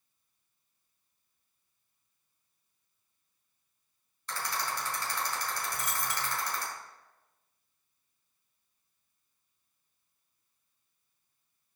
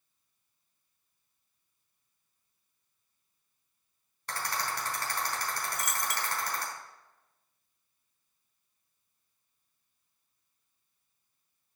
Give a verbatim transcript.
(no speech)